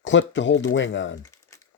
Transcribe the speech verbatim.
clip to hold the wing on.